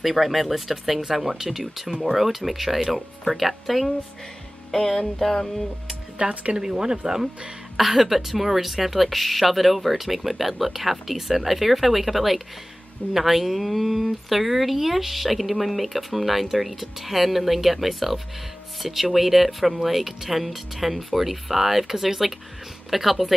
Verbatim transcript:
write my list of things I want to do tomorrow to make sure I don't forget things, and um, that's gonna be one of them. Uh, but tomorrow we're just gonna have to like shove it over to make my bed look half decent. I figure if I wake up at like nine thirty-ish, I can do my makeup from nine thirty to ten and then get myself situated from like ten to ten forty-five, because there's like a couple things